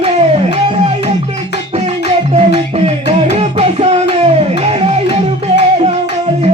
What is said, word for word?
விட்டு